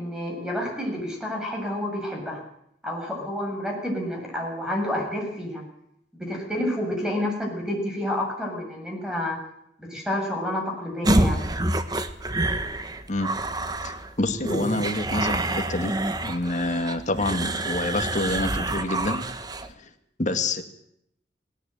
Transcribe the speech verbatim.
إن يا بخت اللي بيشتغل حاجة هو بيحبها، أو ح- هو مرتب إن أو عنده أهداف فيها بتختلف، وبتلاقي نفسك بتدي فيها أكتر من إن أنت بتشتغل شغلانة تقليدية يعني. مم. بصي، هو انا وجهة نظري في الحته دي ان طبعا هو يا بخته زي ما انت بتقولي جدا، بس